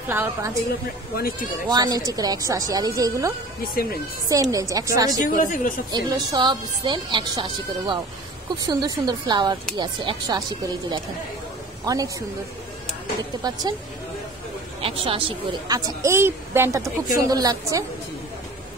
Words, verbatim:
Flower পাঁচ এগুলো one eighty করে ওয়ান এইটি করে একশো আশি। আর এই যে এগুলো সেম রেঞ্জ সেম রেঞ্জ একশো আশি করে। এগুলো সব সেম একশো আশি করে। ওয়াও, খুব সুন্দর সুন্দর ফ্লাওয়ার ই আছে একশো আশি করে। এই যে দেখেন অনেক সুন্দর দেখতে পাচ্ছেন একশো আশি করে। আচ্ছা এই ব্যান্ডটা তো খুব সুন্দর লাগছে।